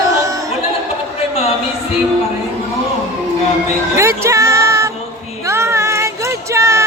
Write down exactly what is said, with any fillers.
Wala lang pa kay Mami, safe pa rin. Good job! Go on! Good job!